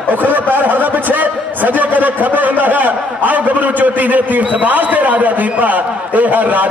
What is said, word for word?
उसे पैर हरदा पिछे सजे कदे खबे हुंदा है। आओ गबरू चोटी दे तीर्थ वास्ते राजा दीपा, यह है